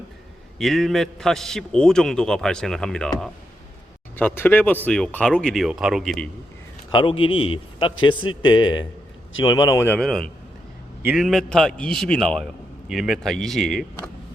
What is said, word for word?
일 미터 십오 정도가 발생을 합니다. 자, 트래버스 요 가로 길이요, 가로 길이. 가로 길이 딱 쟀을 때 지금 얼마 나오냐면은 일 미터 이십이 나와요. 일 미터 이십.